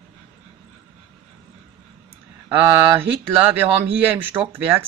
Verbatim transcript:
Äh, Hitler, wir haben hier im Stockwerk